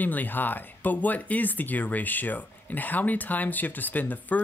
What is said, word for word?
extremely high. But what is the gear ratio, and how many times you have to spin the first